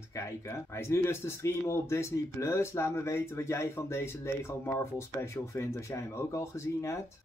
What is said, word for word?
te kijken. Maar hij is nu dus te streamen op Disney plus. Laat me weten wat jij van deze Lego Marvel special vindt als jij hem ook al gezien hebt.